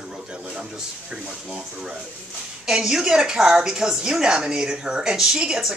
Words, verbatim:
who wrote that letter. I'm just pretty much along for the ride. And you get a car because you nominated her, and she gets a